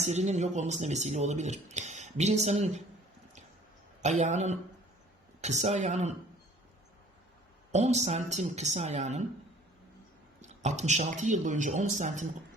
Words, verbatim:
kanserinin yok olmasına vesile olabilir. Bir insanın ayağının, kısa ayağının on santim kısa ayağının altmış altı yıl boyunca on santim